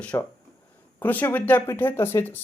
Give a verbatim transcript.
कृषी विद्यापीठे तसेच